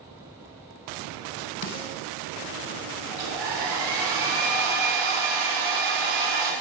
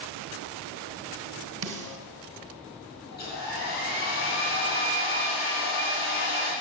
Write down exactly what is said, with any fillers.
(no speech)